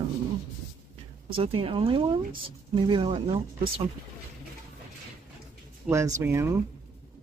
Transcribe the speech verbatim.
Um, was that the only ones? Maybe that one. No, this one. Lesbian.